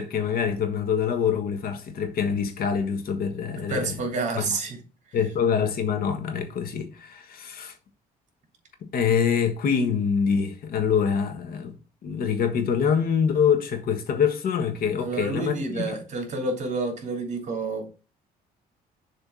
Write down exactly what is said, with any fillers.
perché magari tornato da lavoro vuole farsi tre piani di scale giusto per, Per eh, insomma, sfogarsi. per sfogarsi, ma no, non è così. E quindi, allora, eh, ricapitolando, c'è questa persona che, ok, Allora, la lui mattina... vive, te, te lo, te lo- te lo ridico